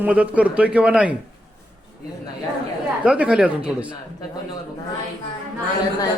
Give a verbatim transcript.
मदत करतोय किंवा नाही? जाऊ दे खाली अजून थोडस.